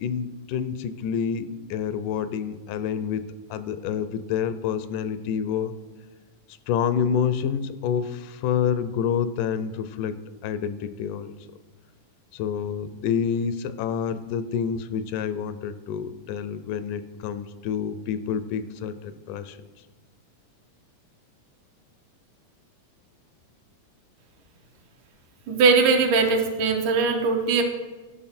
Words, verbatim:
intrinsically uh, rewarding, aligned with other uh, with their personality work. Strong emotions offer growth and reflect identity also. So these are the things which I wanted to tell when it comes to people pick certain passions. Very, very well explained, sir. And I totally